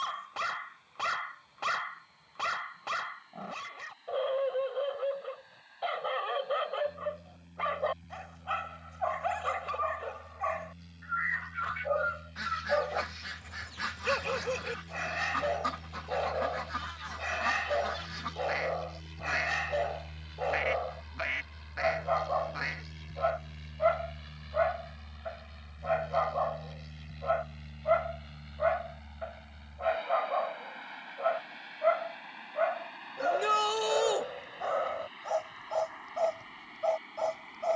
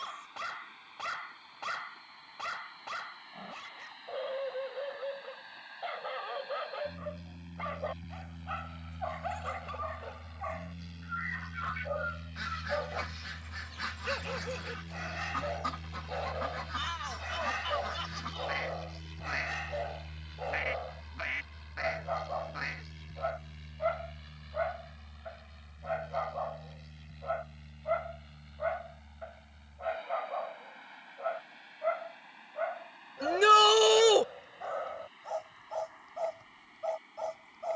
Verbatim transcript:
No!